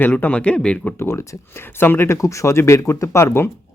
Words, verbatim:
ভ্যালুটা আমাকে বের করতে বলেছে। সো আমরা এটা খুব সহজে বের করতে পারবো।